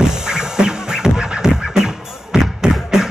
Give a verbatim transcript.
(no speech)